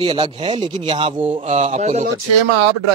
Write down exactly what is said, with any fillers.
अलग है, लेकिन यहाँ वो आपको छह माह आप